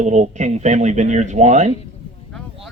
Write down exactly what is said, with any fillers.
Little King Family Vineyards wine.